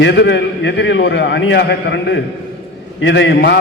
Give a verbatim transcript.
எதிரில் எதிரில் ஒரு அணியாக திரண்டு இதை மா